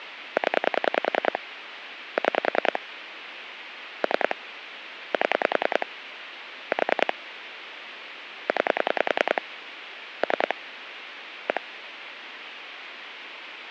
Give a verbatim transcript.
(no speech)